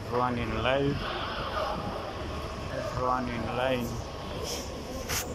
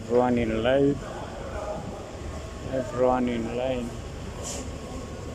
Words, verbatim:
Everyone in live, everyone in line.